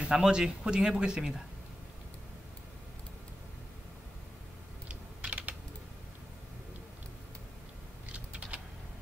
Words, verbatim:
나머지 코딩 해보겠습니다.